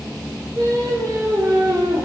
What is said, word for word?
(no speech)